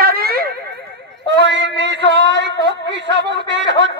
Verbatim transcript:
ওই নিশয় পক্ষী শাবকদের